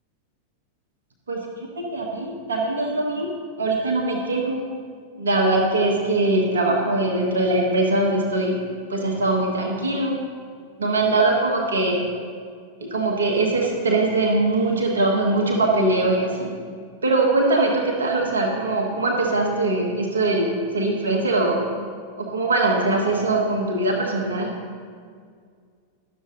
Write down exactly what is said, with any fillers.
Pues fíjate que a mí también me ha ido bien. Ahorita no me quejo. La verdad que es que el trabajo eh, dentro de la empresa donde estoy, pues ha estado muy tranquilo. No me han dado como que, como que ese estrés de mucho trabajo, de mucho papeleo y así. Pero cuéntame, ¿tú qué tal? O sea, ¿cómo, cómo empezaste esto del ser influencer o, o cómo balanceas eso con tu vida personal?